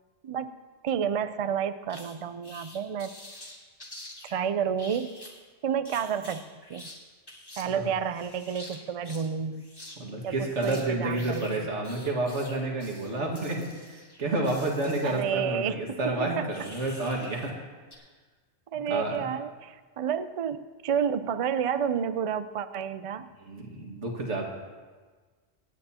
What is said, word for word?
But ठीक है, मैं सरवाइव करना चाहूंगी यहाँ पे। मैं ट्राई करूंगी कि मैं क्या कर सकती हूँ। पहले तो यार रहने के लिए कुछ तो मैं ढूंढूंगी। मतलब किस कदर जिंदगी से परेशान हूँ कि वापस जाने का नहीं बोला आपने, क्या वापस जाने का रास्ता ढूंढ रही है? सरवाइव करूंगा, मैं समझ गया। अरे यार मतलब जो पकड़ लिया तुमने पूरा पॉइंट। दुख ज्यादा